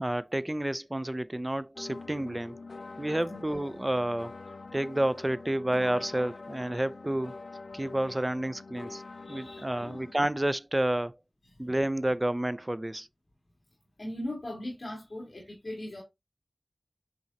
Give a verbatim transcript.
uh, taking responsibility, not shifting blame. We have to uh, take the authority by ourselves and have to keep our surroundings clean. We, uh, we can't just uh, blame the government for this. And you know, public transport etiquette is